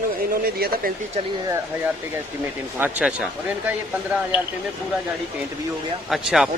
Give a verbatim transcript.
इन्होंने दिया था पैंतीस चालीस हजार रुपए का एस्टीमेट इनको। अच्छा अच्छा। और इनका ये पंद्रह हजार रुपए में पूरा गाड़ी पेंट भी हो गया। अच्छा।